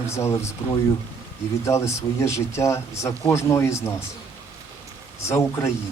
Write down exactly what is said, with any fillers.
Взяли в зброю і віддали своє життя за кожного із нас, за Україну.